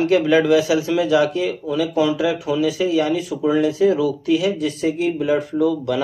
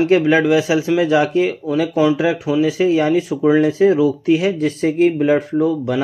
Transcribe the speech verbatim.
के blood vessels में जाके उन्हें कॉन्ट्रैक्ट होने से यानी सिकुड़ने से रोकती है, जिससे कि ब्लड फ्लो बना